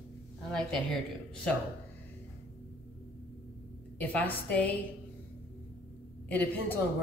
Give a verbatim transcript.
I like that hairdo. So if I stay, it depends on where